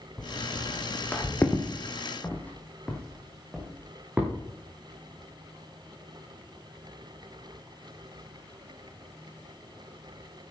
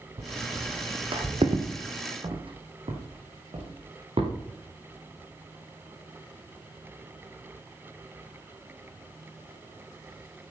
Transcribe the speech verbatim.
(no speech)